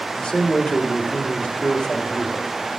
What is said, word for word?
The same way to the king is purified here.